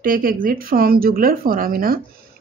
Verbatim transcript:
take exit from jugular foramina